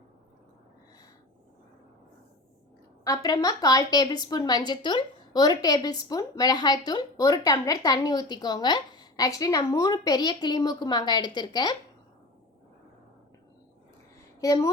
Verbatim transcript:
அப்புறமா கால் table spoon மஞ்சத்தூள், ஒரு டேபிள் ஸ்பூன் மிளகாய்த்தூள், ஒரு டம்ளர் தண்ணி ஊற்றிக்கோங்க. ஆக்சுவலி நான் மூணு பெரிய கிளிமூக்கு மாங்காய் எடுத்திருக்கேன். இதை மூணு